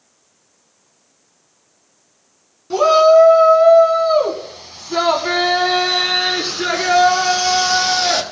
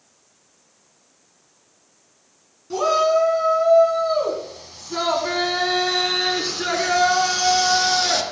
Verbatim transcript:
Woo! Selfish Sugar!